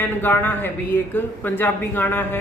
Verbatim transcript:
गाना है भी एक पंजाबी गाना है।